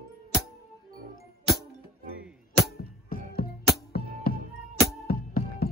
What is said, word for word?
(no speech)